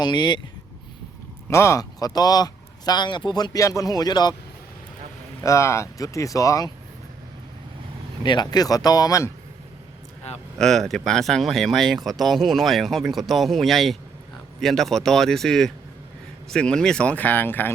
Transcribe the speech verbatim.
ตรงนี้เนาะขอต่อสร้างผู้เพิ่นเปลี่ยนเพิ่นหูอยู่ดอกอ่าจุดที่สองนี่แหละคือขอต่อมันเออเดี๋ยวป๋าสั่งมาให้ใหม่ขอต่อหูน้อยเขาเป็นขอต่อหูใหญ่เปลี่ยนแต่ขอต่อซื่อซึ่งมันมีสองข้างข้าง